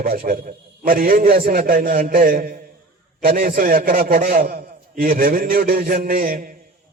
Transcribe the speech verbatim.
భాష గారు. మరి ఏం చేసినట్టు ఆయన అంటే కనీసం ఎక్కడా కూడా ఈ రెవెన్యూ డివిజన్ ని